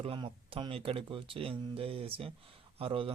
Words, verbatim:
మొత్తం ఇక్కడికి వచ్చి ఎంజాయ్ చేసి ఆ రోజు